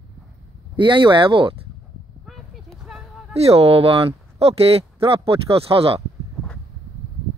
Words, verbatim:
Ilyen jó el volt? Hát kicsit van. Jó van. Oké, trappocska, haza.